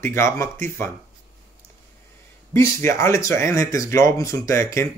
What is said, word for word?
die Gaben aktiv waren. Bis wir alle zur Einheit des Glaubens und der Erkenntnis